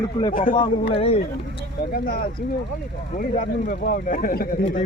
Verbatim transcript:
Kulai papa kulai, bahkan tak suka boleh datang papa.